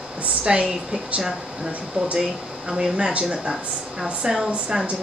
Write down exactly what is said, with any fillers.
a stave picture and a little body, and we imagine that that's ourselves standing